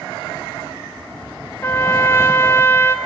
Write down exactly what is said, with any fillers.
(no speech)